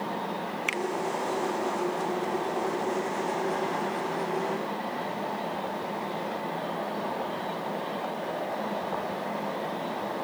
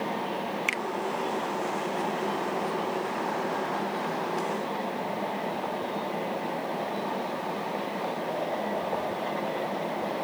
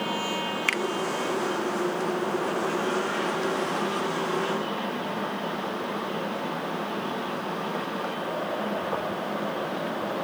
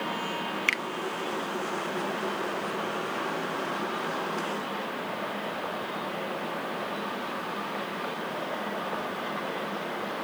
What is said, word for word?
(no speech)